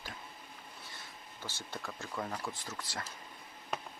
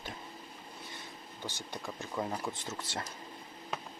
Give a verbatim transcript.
Досить така прикольна конструкція.